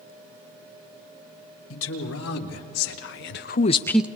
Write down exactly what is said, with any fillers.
Peter Rugg, said I. And who is Pete?